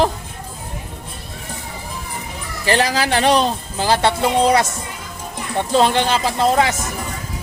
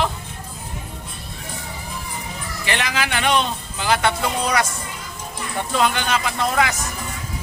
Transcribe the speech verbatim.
Kailangan ano, mga tatlong oras. Tatlo hanggang apat na oras.